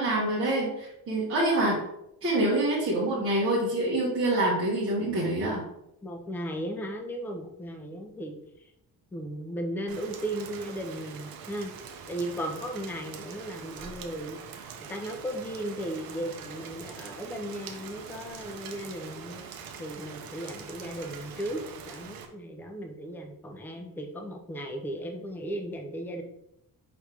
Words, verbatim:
làm rồi đây. Thì ơ, nhưng mà thế nếu như nhá chỉ có một ngày thôi thì chị sẽ ưu tiên làm cái gì trong những cái đấy à? Một ngày á hả? Nếu mà một ngày á thì ừ, mình nên ưu tiên cho gia đình mình ha. Tại vì còn có một ngày nữa là mọi người người ta nói có duyên thì về mình ở bên nhau mới có gia đình, thì mình sẽ dành cho gia đình mình trước. Ngày đó mình sẽ dành, còn em thì có một ngày thì em có nghĩ em dành cho gia đình